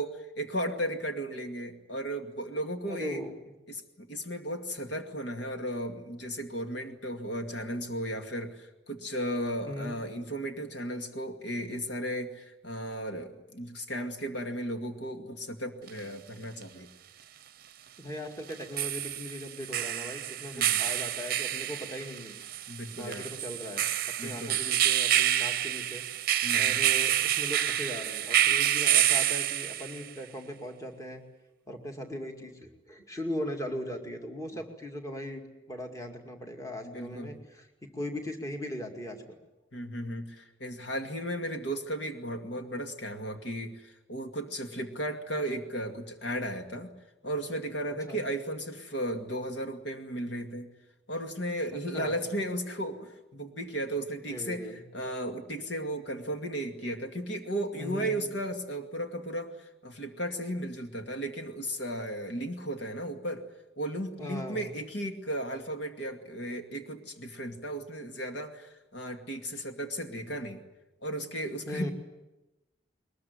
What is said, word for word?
एक और तरीका ढूंढ लेंगे। और लोगों को ये हम्म। इस इसमें बहुत सतर्क होना है। और जैसे गवर्नमेंट चैनल्स हो या फिर कुछ हम्म। इंफॉर्मेटिव चैनल्स को ये ये सारे स्कैम्स के बारे में लोगों को कुछ सतर्क करना चाहिए। भाई आजकल का टेक्नोलॉजी कितनी चीज अपडेट हो रहा है ना भाई, कुछ ना कुछ आ जाता है जो अपने को पता ही नहीं है बिल्कुल यार। मार्केट में चल रहा है अपनी बिल्कुल। आंखों के नीचे, अपनी नाक के नीचे, और उसमें लोग फंसे जा रहे हैं। और फिर एक दिन ऐसा आता है कि अपन ही प्लेटफॉर्म पे पहुंच जाते हैं और अपने साथ ही वही चीज़ शुरू होने चालू हो जाती है। तो वो सब चीज़ों का भाई बड़ा ध्यान रखना पड़ेगा आज के समय बिल्कुल। में, कि कोई भी चीज़ कहीं भी ले जाती है आजकल। हम्म हम्म हम्म। इस हाल ही में मेरे दोस्त का भी एक बहुत बहुत बड़ा स्कैम हुआ कि वो कुछ फ्लिपकार्ट का एक अ, कुछ ऐड आया था और उसमें दिखा रहा था अच्छा। कि आईफोन सिर्फ दो हजार रुपये में मिल रहे थे। और उसने अच्छा। लालच में उसको बुक भी किया था। उसने ठीक से हम्म। अ, ठीक से वो कंफर्म भी नहीं किया था क्योंकि वो यूआई हम्म। उसका अ, पूरा का पूरा फ्लिपकार्ट से ही मिलजुलता था। लेकिन उस लिंक होता है ना ऊपर, वो लिंक लिंक में हाँ। एक ही एक अल्फाबेट या ए- एक कुछ डिफरेंस था। उसने ज्यादा अ, ठीक से सतर्क से देखा नहीं और उसके उसका हम्म।